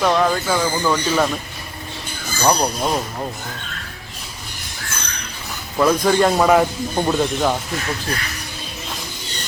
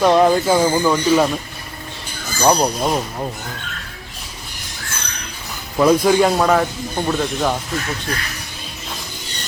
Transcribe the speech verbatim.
ಅದಕ್ಕೆ ನಾನು ಮುಂದೆ ಹೊಂಟಿಲ್ಲ ನಾನು. ಬಾಬಾ ಬಾಬಾ ಬಾಬಾ ಪಳಗ್ಸರಿಗೆ ಹಂಗೆ ಮಾಡ ಬಿಡ್ತೈತಿ ಇದು ಆಸ್ತಿ ಪಕ್ಷಿ.